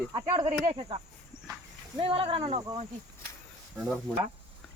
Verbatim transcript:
అట్టాడు curry రేసేక మే వల కరన నోకో వంచి రెండు వందల మూడు